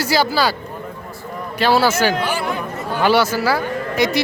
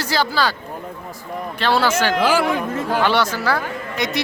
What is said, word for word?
আপনার কেমন আছেন? ভালো আছেন না? এই